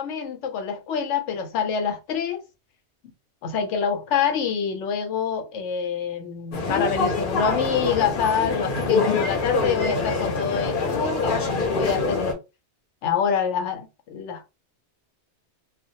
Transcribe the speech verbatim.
momento con la escuela, pero sale a las tres, o sea, hay que irla a buscar y luego eh, van a venir sus amigas, algo, así que en la tarde voy a estar con todo eso. Voy a hacer ahora las... La,